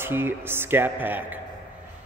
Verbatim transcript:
T Scat Pack.